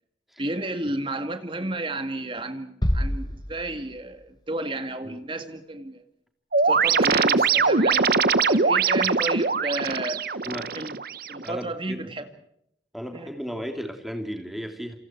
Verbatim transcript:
بينقل معلومات مهمة يعني عن عن إزاي الدول يعني أو الناس ممكن تتقدم يعني وتستفاد منها. إيه تاني طيب آه، أنا في الفترة دي بحب بتحب؟ أنا بحب نوعية الأفلام دي اللي هي فيها